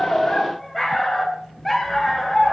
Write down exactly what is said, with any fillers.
(no speech)